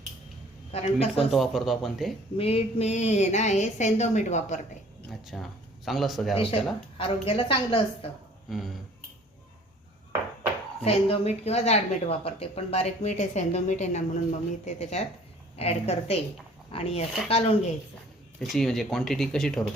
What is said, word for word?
कारण मीठ कोणतं वापरतो आपण ते? मीठ मी हे ना हे सेंदो मीठ वापरते. अच्छा, चांगलं असतं ते आरोग्याला? आरोग्याला चांगलं असतं. सेंदो मीठ किंवा जाड मीठ वापरते, पण बारीक मीठ हे सेंदो मीठ आहे ना, म्हणून मग मी ते त्याच्यात ॲड करते आणि असं कालवून घ्यायचं. त्याची म्हणजे क्वांटिटी कशी ठरवतो